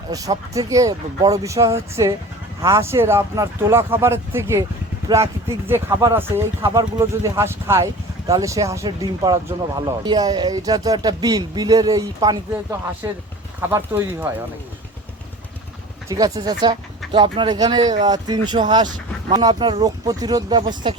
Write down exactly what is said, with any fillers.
সবথেকে বড় বিষয় হচ্ছে হাঁসের আপনার তোলা খাবারের থেকে প্রাকৃতিক যে খাবার আছে এই খাবারগুলো যদি হাঁস খায় তাহলে সে হাঁসের ডিম পাড়ার জন্য ভালো হয়। এটা তো একটা বিল, বিলের এই পানিতে তো হাঁসের খাবার তৈরি হয় অনেক। ঠিক আছে চাচা, তো আপনার এখানে তিনশো হাঁস মানে আপনার রোগ প্রতিরোধ ব্যবস্থা